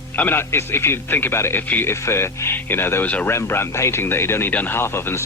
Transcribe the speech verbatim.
I mean, it's, if you think about it, if you, if uh, you know, there was a Rembrandt painting that he'd only done half of and